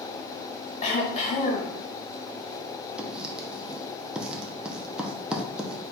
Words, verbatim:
(no speech)